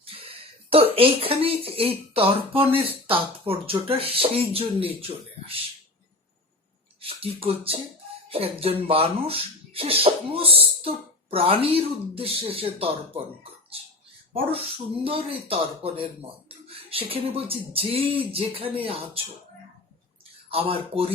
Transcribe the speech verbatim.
তো এইখানে এই তর্পণের তাৎপর্যটা সেই জন্যই চলে আসে। কি করছে, সে একজন মানুষ, সে সমস্ত প্রাণীর উদ্দেশ্যে সে তর্পণ করছে। বড় সুন্দর এই তর্পণের মধ্যে। সেখানে বলছে, যে যেখানে আছো আমার